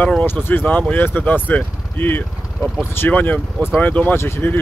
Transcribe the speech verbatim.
Naravno, što svi znamo jeste da se i posjećivanjem od strane domaćih i